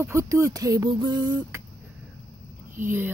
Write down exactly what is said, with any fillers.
I'll put through a table, Luke. Yeah.